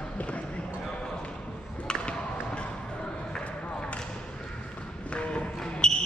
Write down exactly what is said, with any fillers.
(no speech)